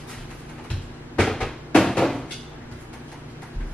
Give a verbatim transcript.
(no speech)